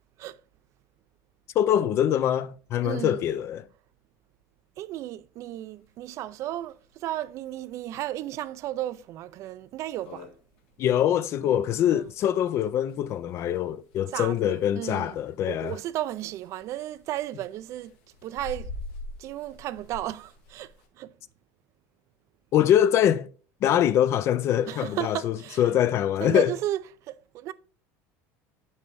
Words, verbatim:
臭豆腐真的吗？还蛮特嗯，别的欸。哎，你你你小时候不知道你你你还有印象臭豆腐吗？可能应该有吧。有我吃过，可是嗯，臭豆腐有分不同的嘛，有有炸的，蒸的跟炸嗯，的，对啊。我是都很喜欢，但是在日本就是不太，几乎看不到。我觉得在哪里都好像是看不到，除除了在台湾。真的就是